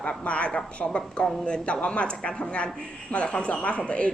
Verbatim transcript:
แบบมากับพร้อมแบบกองเงินแต่ว่ามาจากการทำงานมาจากความสามารถของตัวเอง